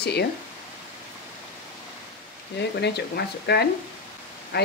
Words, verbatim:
Cik ya. Okay, kemudian cikgu masukkan